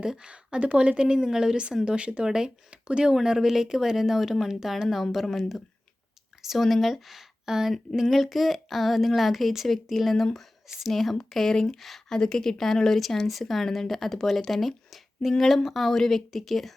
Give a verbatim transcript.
അതുപോലെ തന്നെ നിങ്ങളൊരു സന്തോഷത്തോടെ പുതിയ ഉണർവിലേക്ക് വരുന്ന ഒരു മന്താണ് നവംബർ മന്ത്. സോ നിങ്ങൾ നിങ്ങൾക്ക് നിങ്ങൾ ആഗ്രഹിച്ച വ്യക്തിയിൽ നിന്നും സ്നേഹം, കെയറിങ് അതൊക്കെ കിട്ടാനുള്ള ഒരു ചാൻസ് കാണുന്നുണ്ട്. അതുപോലെ തന്നെ നിങ്ങളും ആ ഒരു വ്യക്തിക്ക്